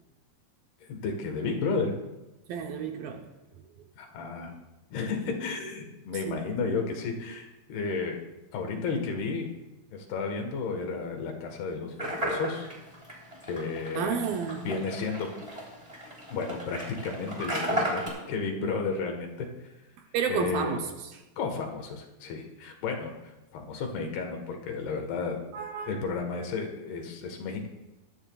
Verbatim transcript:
¿De qué? ¿De Big Brother? Sí, de Big Brother. Ah, me Sí. imagino yo que sí. Eh, ahorita el que vi, estaba viendo, era La Casa de los Famosos, que Ah, viene siendo, bueno, prácticamente lo mismo que Big Brother realmente. pero con Eh, famosos. con famosos, sí. Bueno, famosos mexicanos, porque la verdad el programa ese es, es mexicano.